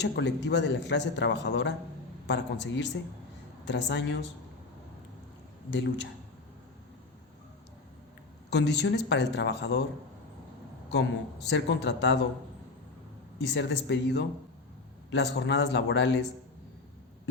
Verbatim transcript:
lucha colectiva de la clase trabajadora para conseguirse tras años de lucha. Condiciones para el trabajador, como ser contratado y ser despedido, las jornadas laborales,